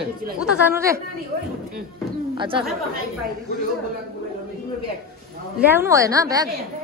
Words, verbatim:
उता जानु रे हजुर ल्याउनु भएन ब्याग